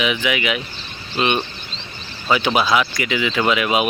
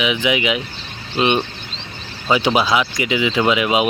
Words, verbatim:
জায়গায় হয়তো বা হাত কেটে যেতে পারে বা